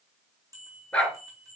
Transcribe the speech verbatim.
(no speech)